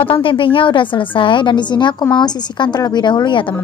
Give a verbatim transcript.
Potong tempenya udah selesai dan di sini aku mau sisihkan terlebih dahulu ya teman.